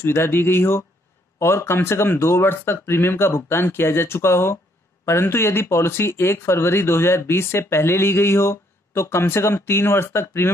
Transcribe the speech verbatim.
सुविधा दी गई हो और कम से कम दो वर्ष तक प्रीमियम का भुगतान किया जा चुका हो। परंतु यदि पॉलिसी एक फरवरी दो हज़ार बीस से पहले ली गई हो तो कम से कम तीन वर्ष तक प्रीमियम